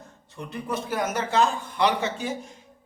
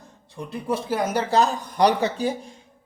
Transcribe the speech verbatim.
छोटी कोष्ठ के अंदर का हल करके